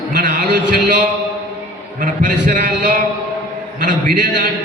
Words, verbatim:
మన ఆలోచనలో, మన పరిసరాల్లో మనం వినేదాంట్లో